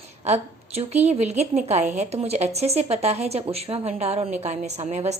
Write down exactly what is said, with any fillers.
अब चूँकि ये विलगित निकाय है तो मुझे अच्छे से पता है जब ऊष्मा भंडार और निकाय में साम्यावस्था